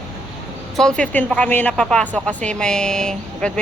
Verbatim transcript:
twelve fifteen pa kami napapasok kasi may graduation